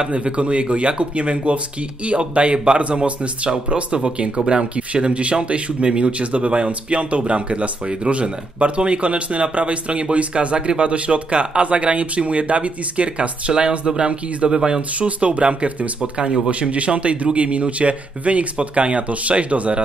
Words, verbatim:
wykonuje go Jakub Niewęgłowski i oddaje bardzo mocny strzał prosto w okienko bramki w siedemdziesiątej siódmej minucie, zdobywając piątą bramkę dla swojej drużyny. Bartłomiej Koneczny na prawej stronie boiska zagrywa do środka, a zagranie przyjmuje Dawid Iskierka, strzelając do bramki i zdobywając szóstą bramkę w tym spotkaniu w osiemdziesiątej drugiej minucie. Wynik spotkania to sześć do zera